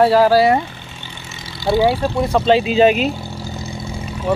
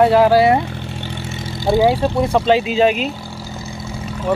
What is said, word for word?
जा रहे हैं और यहीं से पूरी सप्लाई दी जाएगी।